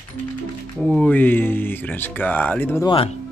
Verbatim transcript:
Wih, keren sekali teman-teman.